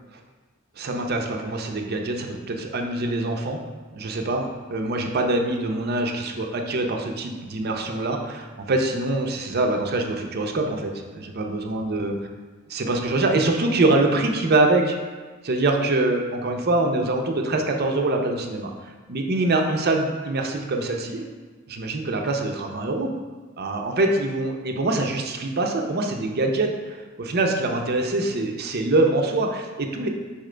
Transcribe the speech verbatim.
Ça m'intéresse pas. Pour moi, c'est des gadgets, ça peut peut-être amuser les enfants, je sais pas. Heu, moi, j'ai pas d'amis de mon âge qui soient attirés par ce type d'immersion-là. En fait, sinon, si c'est ça, bah, dans ce cas, je vais au Futuroscope, en fait. J'ai pas besoin de c'est pas ce que je recherche et surtout qu'il y aura le prix qui va avec. C'est-à-dire qu'encore une fois, on est aux alentours de treize quatorze euros la place de cinéma. Mais une immer une salle immersive comme celle-ci, j'imagine que la place, elle doit être à vingt euros. Ah, en fait, ils vont et pour moi, ça justifie pas ça. Pour moi, c'est des gadgets. Au final, ce qui va m'intéresser, c'est c'est l'œuvre en soi et tous les